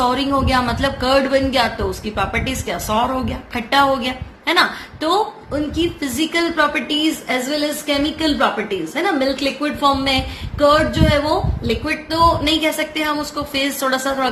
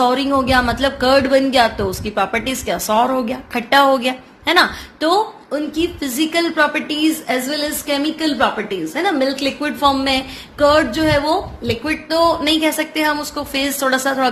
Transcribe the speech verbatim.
Soaring हो गया मतलब कर्ड बन गया, तो उसकी प्रॉपर्टीज क्या, सॉर हो गया, खट्टा हो गया, है ना। तो उनकी physical properties as well as chemical properties, है ना। मिल्क लिक्विड फॉर्म में, कर्ड जो है वो लिक्विड तो नहीं कह सकते हम उसको, फेज थोड़ा सा थोड़ा